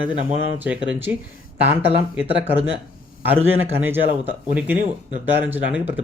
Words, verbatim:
అనేది నమూనాలను సేకరించి టాంటలం ఇతర కరుద అరుదైన ఖనిజాల ఉనికిని నిర్ధారించడానికి ప్రతి